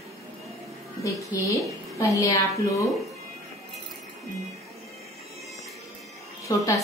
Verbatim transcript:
देखिए पहले आप लोग छोटा